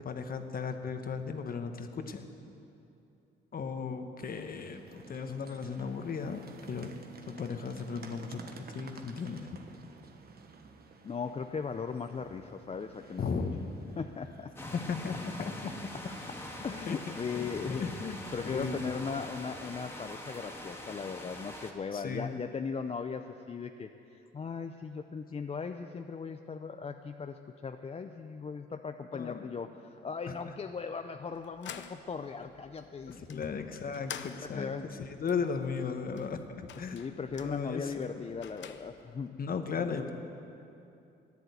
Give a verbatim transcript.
pareja te haga reír todo el tiempo, pero no te escuche. O que tengas una relación aburrida, pero tu pareja se preocupa mucho por ti, ¿entiendes? No, creo que valoro más la risa, ¿sabes? A que me escuche. eh, prefiero tener una, una, una pareja graciosa, la verdad, no que hueva. Sí. Ya, ya he tenido novias así de que, ay, sí, yo te entiendo, ay, sí, siempre voy a estar aquí para escucharte, ay, sí, voy a estar para acompañarte. Y yo, ay, no, qué hueva, mejor vamos a cotorrear, cállate. Claro, exacto, exacto, sí, tú eres de los míos, ¿verdad? Sí, prefiero una novia divertida, la verdad. No, claro.